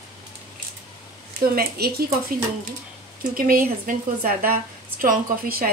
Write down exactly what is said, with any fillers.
तो मैं एक ही कॉफ़ी लूँगी क्योंकि मेरे हस्बैंड को ज़्यादा स्ट्रॉन्ग कॉफ़ी शायद